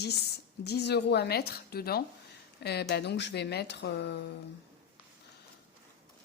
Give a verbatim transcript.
dix, dix euros à mettre dedans. Euh, bah donc je vais mettre... Euh,